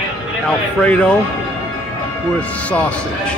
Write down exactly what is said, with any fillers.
Alfredo with sausage.